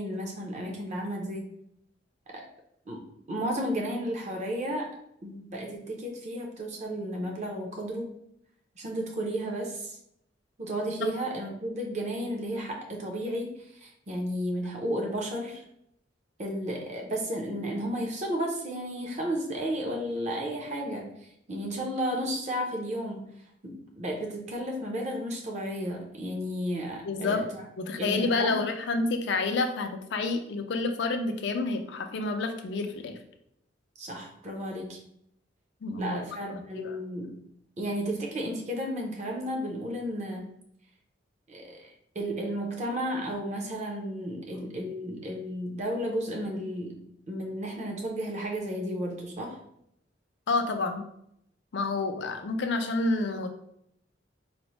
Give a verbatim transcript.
مثلًا الأماكن العامة دي م معظم الجناين اللي حواليّا بقت التيكت فيها بتوصل لمبلغ وقدره عشان تدخليها بس وتقعدي فيها. المفروض الجناين اللي هي حق طبيعي، يعني من حقوق البشر ال بس إن إن هم يفصلوا بس يعني خمس دقايق والّا أي حاجة، يعني إن شاء الله نُص ساعة في اليوم، بقت بتتكلف مبالغ مش طبيعية، يعني آآ بالضبط، وتخيّلي بقى لو الموضوع رايحة أنتِ كعيلة فهتدفعي لكل فرد كام، هيبقى حرفيًا مبلغ كبير في الآخر. صح، برافو عليكِ. لأ الموضوع فعلًا هيبقى غالي بقى. يعني تفتكري أنتِ كده من كلامنا بنقول إن آآ ال المجتمع أو مثلًا ال ال الدولة جزء من ال من إن إحنا نتوجه لحاجة زي دي برضه، صح؟ آه طبعًا، ما هو ممكن عشان